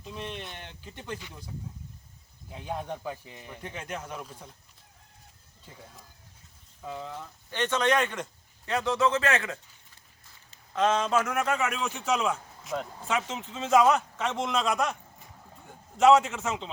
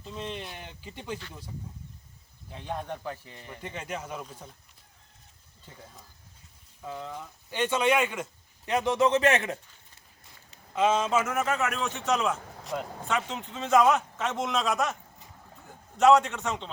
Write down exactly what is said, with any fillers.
तुम्ही किती पैसे देऊ शकता? या हजार पाचशे. ठीक आहे, द्या हजार रुपये. चला ठीक आहे. हां ए चला या इकडे, या दो दोघं बी या इकडे. भांडू नका, गाडी व्यवस्थित चालवा. साहेब तुमचं तुम्ही जावा, काय बोलू नका. आता जावा तिकडे, सांगतो.